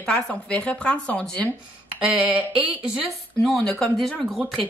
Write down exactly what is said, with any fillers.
si on pouvait reprendre son gym. Euh, et juste, nous, on a comme déjà un gros traitement